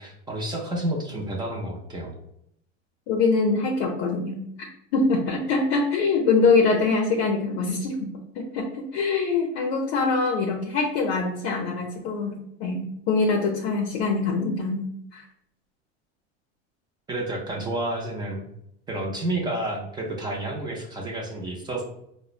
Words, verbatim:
바로 시작하신 것도 좀 대단한 것 같아요. 여기는 할 게 없거든요. 운동이라도 해야 시간이 가거든요. 한국처럼 이렇게 할 게 많지 않아 가지고 네 공이라도 쳐야 시간이 갑니다. 그래도 약간 좋아하시는 그런 취미가 그래도 다행히 한국에서 가져가신 게 있었던